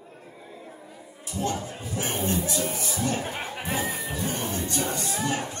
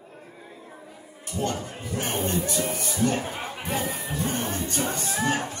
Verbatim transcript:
One, just snap, one, just snap.